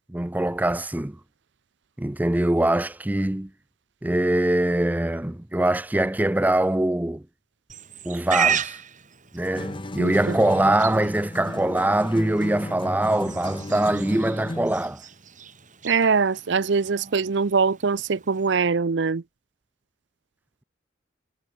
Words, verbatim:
Vamos colocar assim, entendeu? Eu acho que é, eu acho que ia quebrar o, o vaso, né? Eu ia colar, mas ia ficar colado e eu ia falar, "Ah, o vaso tá ali, mas tá colado." É, às às vezes as coisas não voltam a ser como eram, né?